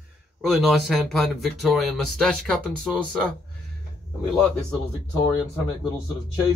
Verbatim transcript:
Really nice hand-painted Victorian moustache cup and saucer. And we like these little Victorians, they make little sort of cheese